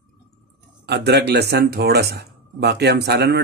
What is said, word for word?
अदरक लहसुन थोड़ा सा, बाकी हम सालन में